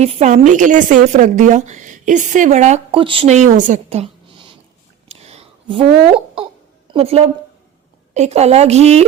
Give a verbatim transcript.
Family के लिए safe रख दिया, इससे बड़ा कुछ नहीं हो सकता। वो मतलब एक अलग ही